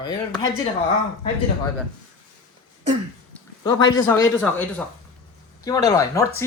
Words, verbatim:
এবার five G দেখো five G দেখো এবার তো ফাইভ জি চাওক এইটো চাওক এইটো চাওক কি মডেল হয় নোট সি